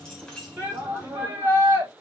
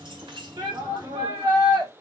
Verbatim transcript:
(no speech)